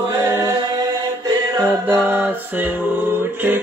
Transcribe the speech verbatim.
तेरा दास उठ